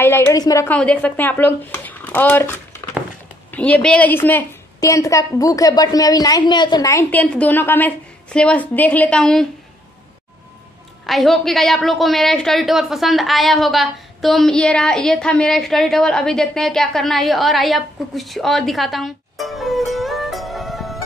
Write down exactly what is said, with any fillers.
Highlighter इसमें रखा हूँ, देख सकते हैं आप लोग। और ये बैग है जिसमें टेंथ का बुक है, बट मैं अभी नाइन्थ में है तो नाइन्थ टेंथ दोनों का मैं सिलेबस देख लेता हूँ। आई होप कि गाइस आप लोग को मेरा स्टडी टेबल पसंद आया होगा। तो ये रहा, ये था मेरा स्टडी टेबल। अभी देखते हैं क्या करना है और आइए आपको कुछ और दिखाता हूँ।